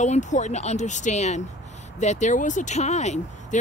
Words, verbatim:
So important to understand that there was a time, there